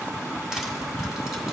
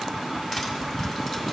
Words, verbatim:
(no speech)